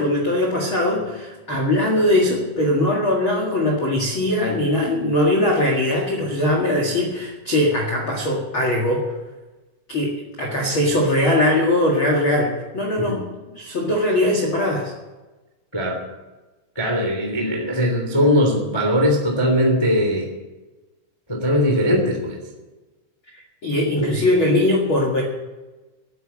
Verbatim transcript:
lo que todo había pasado, hablando de eso, pero no lo hablaban con la policía ni nada, no había una realidad que los llame a decir, che, acá pasó algo, que acá se hizo real algo, real, real. No, no, no, son dos realidades separadas. Claro, claro, y, y, son unos valores totalmente, totalmente diferentes, pues. Y inclusive que el niño por